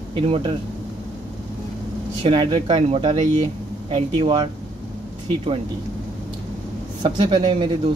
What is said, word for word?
Inverter Schneider का inverter है ये एल टी वार थ्री ट्वेंटी। सबसे पहले मेरे दोस्त